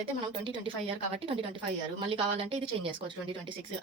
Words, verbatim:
అయితే మనం twenty twenty five year కాబట్టి ట్వంటీ ట్వంటీ ఫైవ్ ఇయర్ మళ్ళీ కావాలంటే ఇది చేంజ్ చేసుకోవచ్చు ట్వంటీ ట్వంటీ సిక్స్